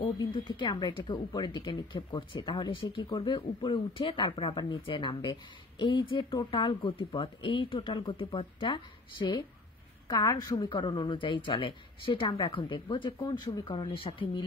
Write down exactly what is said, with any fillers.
ও বিন্দু থেকে আমরা এটাকে উপরের দিকে নিক্ষেপ করছি, তাহলে সে কি করবে, উপরে উঠে তারপর আবার নিচে নামবে। এই যে টোটাল গতিপথ, এই টোটাল গতিপথটা সে কার সমীকরণ অনুযায়ী চলে সেটা আমরা এখন দেখব যে কোন সমীকরণের সাথে মিলে